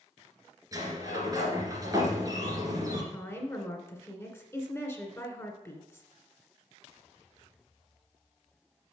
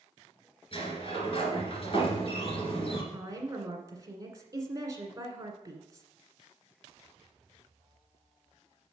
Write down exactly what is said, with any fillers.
Time, remarked the phoenix, is measured by heartbeats.